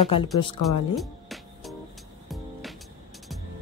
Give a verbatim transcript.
కలిపేసుకోవాలి.